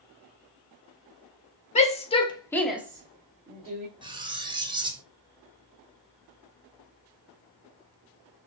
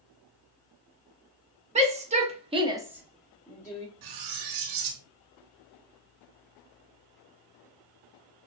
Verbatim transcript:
Mister Penis, do you